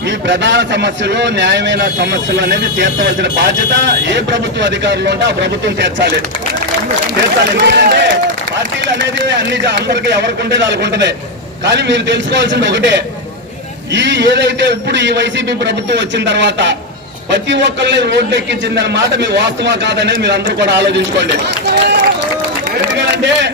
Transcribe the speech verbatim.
ఈ ప్రధాన సమస్యలు న్యాయమైన సమస్యలు అనేది తీర్చవలసిన బాధ్యత ఏ ప్రభుత్వ అధికారులు ఉంటే ఆ ప్రభుత్వం తీర్చాలి తీర్చాలి ఎందుకంటే పార్టీలు అనేది అన్ని అందరికీ ఎవరికి ఉంటే వాళ్ళకు ఉంటుంది. కానీ మీరు తెలుసుకోవాల్సింది ఒకటే, ఈ ఏదైతే ఇప్పుడు ఈ వైసీపీ ప్రభుత్వం వచ్చిన తర్వాత ప్రతి ఒక్కరిని రోడ్లు ఎక్కించిందన్న మాట మీ వాస్తవా కాదనేది మీరు అందరూ కూడా ఆలోచించుకోండి. ఎందుకంటే